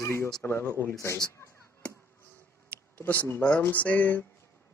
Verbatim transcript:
उसका नाम है ओनली फैंस। तो बस नाम से